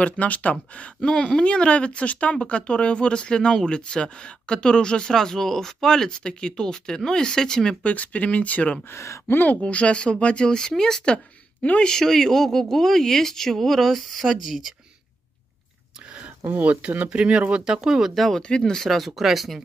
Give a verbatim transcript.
на штамп. Но мне нравятся штамбы, которые выросли на улице, которые уже сразу в палец, такие толстые. Ну и с этими поэкспериментируем. Много уже освободилось места, но еще и ого-го есть чего рассадить. Вот, например, вот такой вот, да, вот видно сразу красненький.